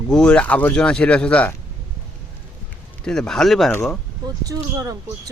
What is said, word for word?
গুড় আবর্জনা ছিল সেটা তুমি ভালোই পারো গো প্রচুর গরম প্রচুর